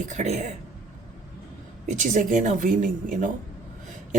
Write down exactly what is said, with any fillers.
खड़े हैं, which is again a weaning, you know